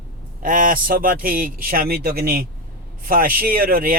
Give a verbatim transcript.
صحبتی شامی تو کنی فاشی رو